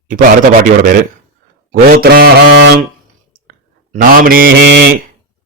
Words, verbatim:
இப்போ அடுத்த பாட்டியோட பேரு கோத்ராஹாம் நாமினேஹி